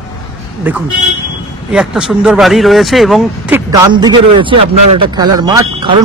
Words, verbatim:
দেখুন এই একটা সুন্দর বাড়ি রয়েছে এবং ঠিক ডান দিকে রয়েছে আপনার একটা খেলার মাঠ। কারণ